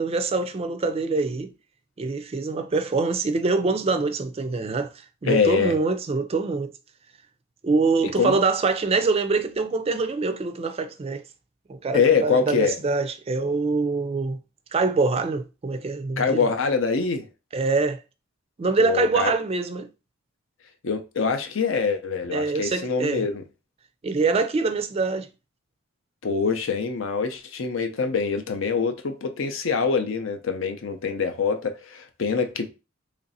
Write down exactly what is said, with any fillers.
eu vi essa última luta dele aí, ele fez uma performance, ele ganhou o bônus da noite, se eu não tô enganado. Lutou é. muito, lutou muito. O, tu como... falou das Fight Next, eu lembrei que tem um conterrâneo meu que luta na Fight Next. Um cara é, qual da que é? Cidade. É o Caio Borralho, como é que é? Caio Borralho daí? É. O nome dele é Caio Borralho mesmo, né? Eu, eu acho que é, velho. Eu é, acho que é esse nome é. mesmo. Ele era aqui da minha cidade. Poxa, hein? Mal estima aí também. Ele também é outro potencial ali, né? Também que não tem derrota. Pena que